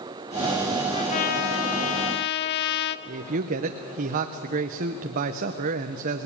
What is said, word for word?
If you get it, he hawks the gray suit to buy supper and says